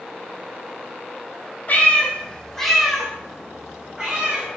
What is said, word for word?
(no speech)